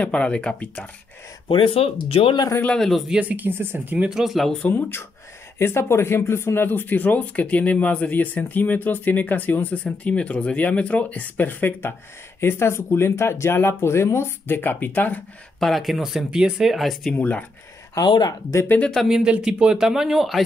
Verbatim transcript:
para decapitar. Por eso yo la regla de los diez y quince centímetros la uso mucho. Esta, por ejemplo, es una Dusty Rose que tiene más de diez centímetros, tiene casi once centímetros de diámetro, es perfecta. Esta suculenta ya la podemos decapitar para que nos empiece a estimular. Ahora, depende también del tipo de tamaño. Hay